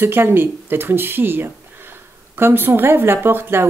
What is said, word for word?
se calmer, d'être une fille. Comme son rêve la porte là